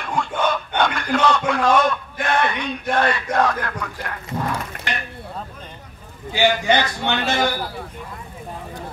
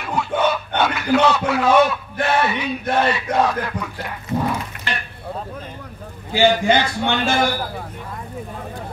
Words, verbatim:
Amin maupun जय हिंद जय ते अध्यक्ष मंडल